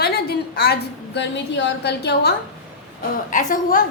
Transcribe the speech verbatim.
ना दिन आज गर्मी थी और कल क्या हुआ, आ, ऐसा हुआ